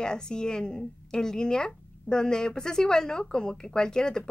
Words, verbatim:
así en, en línea, donde pues es igual, ¿no? Como que cualquiera te puede